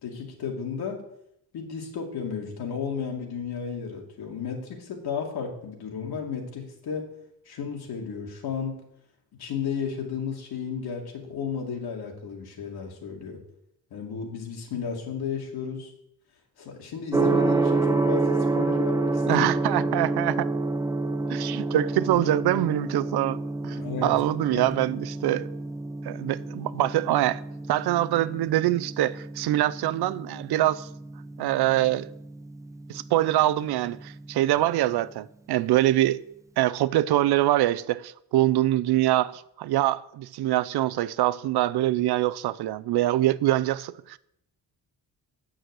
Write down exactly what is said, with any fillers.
kitabında bir distopya mevcut. Hani olmayan bir dünyayı yaratıyor. Matrix'te daha farklı bir durum var. Matrix'te şunu söylüyor. Şu an içinde yaşadığımız şeyin gerçek olmadığıyla alakalı bir şeyler söylüyor. Yani bu biz bir simülasyonda yaşıyoruz. Şimdi izlemediğin için çok fazla spoiler vermek istemiyorum. Çok kötü olacak değil mi benim için sonra? Evet. Anladım ya, ben işte basit, zaten orada dedin işte simülasyondan biraz e, spoiler aldım yani. Şeyde var ya zaten. Yani böyle bir e, komple teorileri var ya, işte bulunduğunuz dünya ya bir simülasyonsa, işte aslında böyle bir dünya yoksa falan veya uy- uyanacaksın